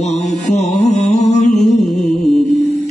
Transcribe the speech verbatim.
وقالوا